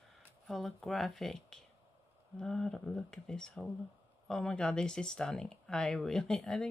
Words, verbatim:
holographic. A lot of, look at this holo. Oh my god, this is stunning. I really, I think